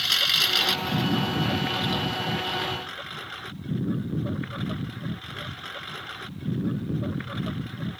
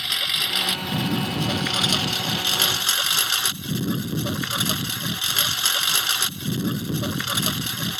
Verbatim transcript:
(no speech)